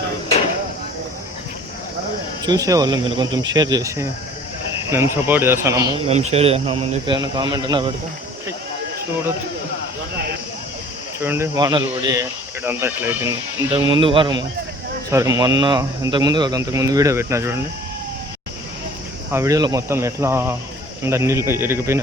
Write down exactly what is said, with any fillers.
చూసేవాళ్ళు మీరు కొంచెం షేర్ చేసి మేము సపోర్ట్ చేస్తున్నాము, మేము షేర్ చేస్తున్నామని చెప్పి ఏమైనా కామెంట్ అయినా పెడితే చూడొచ్చు. చూడండి వానలు పడి ఇక్కడంతా ఎట్లా అయిపోయింది. ఇంతకుముందు వారము సారీ మొన్న ఇంతకుముందు కాక అంతకుముందు వీడియో పెట్టినా చూడండి, ఆ వీడియోలో మొత్తం ఎట్లా అంత నీళ్ళు ఎరిగిపోయినా